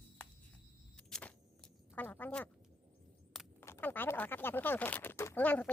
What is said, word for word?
ควันออกควันเดียวควันปลายมันออกครับอย่าเพิ่งแข้งถูกงานถูก